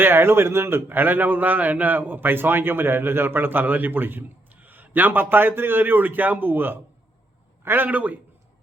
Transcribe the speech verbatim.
അയാൾ വരുന്നുണ്ട്. അയാൾ എന്നെ വന്നാൽ എന്നെ പൈസ വാങ്ങിക്കാൻ വരിക. എന്നെ ചിലപ്പോൾ തലതല്ലി പൊളിക്കും. ഞാൻ പത്തായത്തിന് കയറി ഒളിക്കാൻ പോവുക. അയാൾ അങ്ങോട്ട് പോയി.